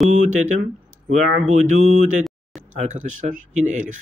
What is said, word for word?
dedim. Ve'budu dedim. Arkadaşlar yine elif.